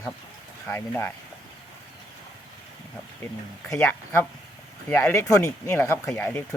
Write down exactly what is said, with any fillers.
ครับขายไม่ได้นะครับเป็นขยะครับขยะอิเล็กทรอนิกส์นี่แหละครับขยะอิเล็กทรอนิกส์